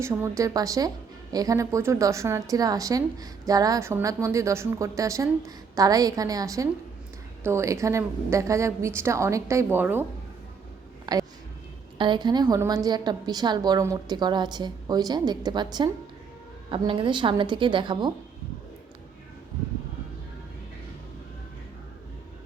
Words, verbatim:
সমুদ্রের পাশে। এখানে প্রচুর দর্শনার্থীরা আসেন, যারা সোমনাথ মন্দির দর্শন করতে আসেন তারাই এখানে আসেন। তো এখানে দেখা যাক বিচটা অনেকটাই বড়, আর এখানে হনুমানজির একটা বিশাল বড় মূর্তি করা আছে, ওই যে দেখতে পাচ্ছেন, আপনাদের সামনে থেকেই দেখাবো।